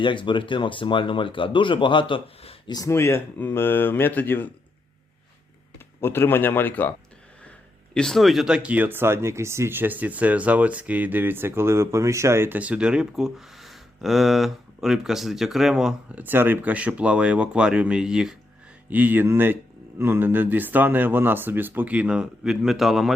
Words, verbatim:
як зберегти максимально малька. Дуже багато існує методів отримання малька. Існують отакі от садники сітчасті, це заводські, дивіться, коли ви поміщаєте сюди рибку, рибка сидить окремо, ця рибка, що плаває в акваріумі, їх, її не, ну, не, не дістане, вона собі спокійно відметала малька.